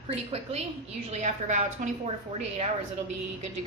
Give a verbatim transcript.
pretty quickly. Usually after about twenty-four to forty-eight hours, it'll be good to go.